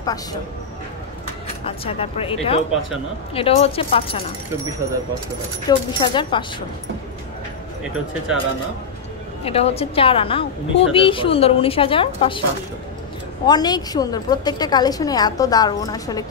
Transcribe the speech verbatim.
পাঁচশো। আচ্ছা তারপরে এটা এটাও পাঁচ আনা, এটাও হচ্ছে পাঁচ আনা, চব্বিশ হাজার পাঁচশো টাকা, চব্বিশ হাজার পাঁচশো। এটা হচ্ছে চার আনা, এটা হচ্ছে চার আনা, খুবই সুন্দর, উনিশ হাজার পাঁচশো। অনেক সুন্দর, প্রত্যেকটা কালেকশনে এত দারুণ আসলে।